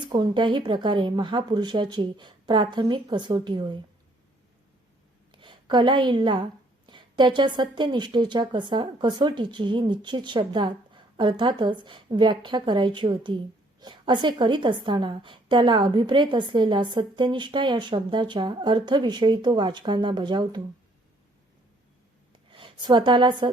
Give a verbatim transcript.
कोणत्याही प्रकारे महापुरुषाची प्राथमिक कसोटी होय. कलाईला त्याच्या सत्यनिष्ठेच्या कसा कसोटीचीही निश्चित शब्दात अर्थातच व्याख्या करायची होती. असे करीत असताना त्याला अभिप्रेत असलेला सत्यनिष्ठा या शब्दाच्या अर्थविषयी तो वाचकांना बजावतो. स्वतःला